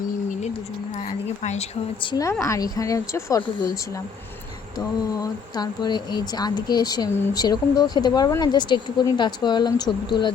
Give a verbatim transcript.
আমি মিলে দুজন আজকে পায়েস খাওয়াচ্ছিলাম আর এখানে হচ্ছে ফটো তুলছিলাম। তো তারপরে এই যে আদিকে সেরকম তো খেতে পারবো না, জাস্ট একটুখানি টাচ করালাম ছবি তোলার